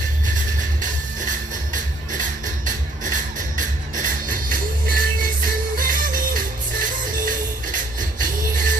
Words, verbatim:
(no speech)